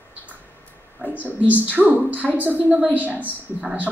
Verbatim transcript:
Right? So these two types of innovations in financial